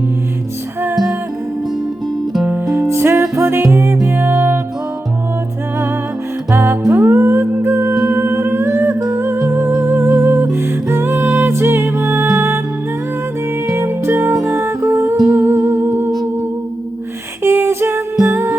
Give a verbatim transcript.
사랑은 슬픈 이별보다 아픈 거라고 하지만 난 힘 떠나고 이젠 나